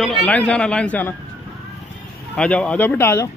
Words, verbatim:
चलो लाइन से आना, लाइन से आना। आ जाओ आ जाओ बेटा, आ जाओ।